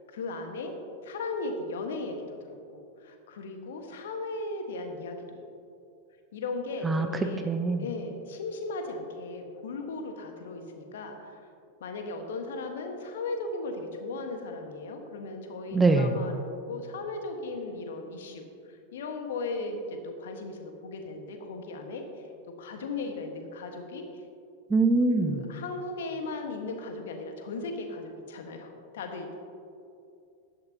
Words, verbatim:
그 안에 사랑 얘기, 연애 얘기도 들었고 그리고 사회에 대한 이야기도 있고 이런 게 아 되게 그게. 예 심심하지 않게 골고루 다 들어 있으니까 만약에 어떤 사람은 사회적인 걸 되게 좋아하는 사람이에요. 그러면 저희 네. 드라마를 보고 사회적인 이런 이슈 이런 거에 이제 또 관심이 있어서 보게 되는데 거기 안에 또 가족 얘기가 있는데 그 가족이 그 음. 한국에만 있는 가족이 아니라 전 세계에 가족이 있잖아요. 다들